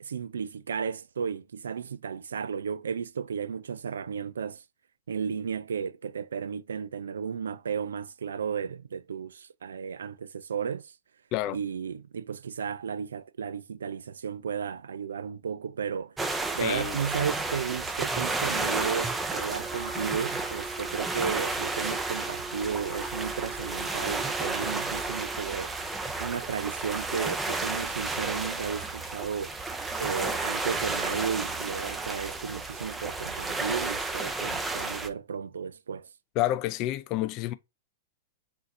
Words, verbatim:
simplificar esto y quizá digitalizarlo. Yo he visto que ya hay muchas herramientas en línea que, que te permiten tener un mapeo más claro de, de tus eh, antecesores Claro. y, y pues quizá la, dija- la digitalización pueda ayudar un poco, pero no, no sabes qué he visto que me ha sorprendido, porque creo que lo que hemos compartido es muy trascendental, pero no es como que una tradición que tenemos sinceramente ha pasado eh, antes de la vida y que le agradezco muchísimo por compartirlo y espero que nos podamos ver pronto después. Claro que sí, con muchísimo